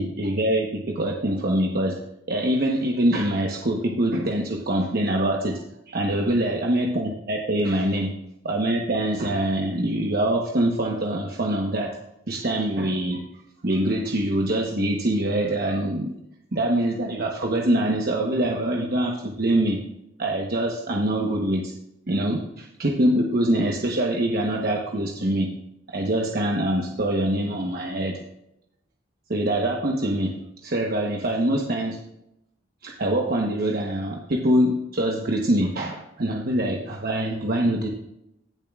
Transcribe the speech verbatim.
a very difficult thing for me because uh, even even in my school, people tend to complain about it, and they'll be like, "How many times did I tell you my name? How many times uh, you, you are often fond of, fond of that? Each time we we greet you, you will just be hitting your head, and that means that you have forgotten our name." So I'll be like, "Well, you don't have to blame me. I just am not good with you know keeping people's name, especially if you are not that close to me. I just can't um store your name on my head." So it has happened to me severally. In fact, most times I walk on the road and uh, people just greet me, and I'll be like, "Have I? Do I know this?"